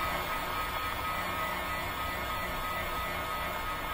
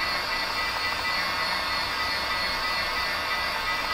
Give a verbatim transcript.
(no speech)